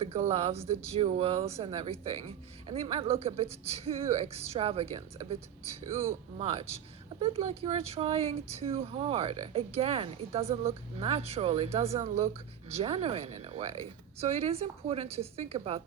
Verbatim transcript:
the gloves, the jewels and everything. And it might look a bit too extravagant, a bit too much, a bit like you're trying too hard. Again, it doesn't look natural, it doesn't look genuine in a way. So it is important to think about